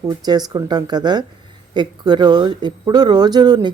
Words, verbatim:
పూజ చేసుకుంటాం కదా. ఎక్కువ రోజు ఎప్పుడు రోజు